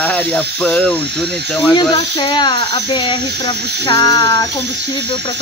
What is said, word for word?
área, pão, tudo então. Indo agora até a, a B R para buscar combustível para